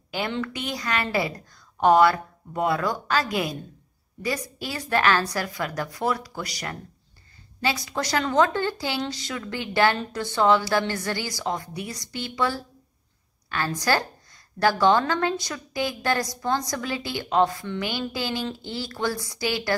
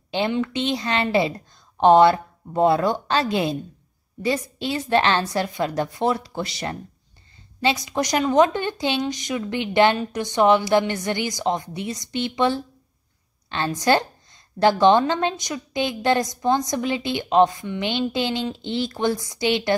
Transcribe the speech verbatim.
empty-handed or borrow again? This is the answer for the fourth question. Next question, what do you think should be done to solve the miseries of these people? Answer, the government should take the responsibility of maintaining equal status